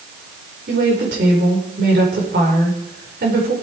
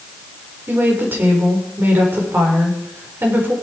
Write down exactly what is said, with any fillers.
He laid the table, made up the fire, and before